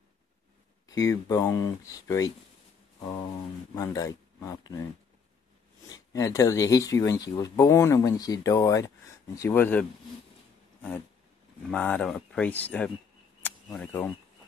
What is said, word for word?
Cubong Street on Monday afternoon. Now it tells you history when she was born and when she died, and she was a, a martyr, a priest, um, what do you call them?